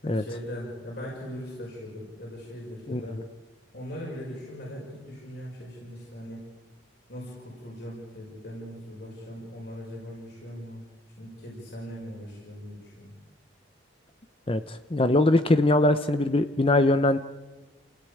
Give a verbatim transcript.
Evet. Şeyden, ya belki virüs taşıyordur ya da şeydir Hı ya da hı. onları bile düşünmeden ilk düşüneceğim şey şimdi işte hani nasıl kurtulacağım bu tehlikeden, nasıl ulaşacağım, onlar acaba yaşıyor mu? Şimdi kedi senle mi uğraşacağım diye düşünüyorum. Evet. Yani yolda bir kedi miyavlarsa seni bir, bir binaya yönlen